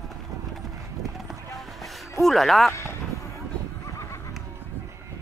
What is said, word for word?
Ouh là là.